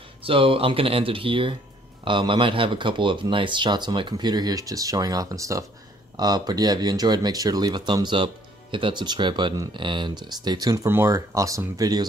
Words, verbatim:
So I'm gonna end it here. Um, I might have a couple of nice shots on my computer here just showing off and stuff. Uh, but yeah, if you enjoyed, make sure to leave a thumbs up, hit that subscribe button, and stay tuned for more awesome videos.